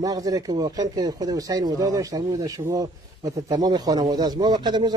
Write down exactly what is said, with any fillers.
مغزی که واقعا که خود حسین ودا داشت همون شما و تمام خانواده از ما و قدم